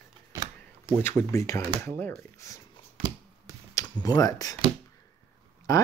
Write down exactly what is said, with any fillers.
which would be kind of hilarious. But